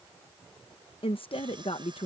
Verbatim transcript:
Instead, it got between